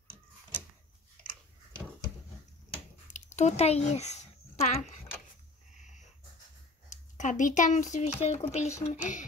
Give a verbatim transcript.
Tutaj jest pan kapitan, oczywiście kupiliśmy.